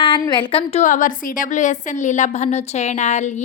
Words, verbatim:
and welcome to our C W S N Leela Bhanu channel.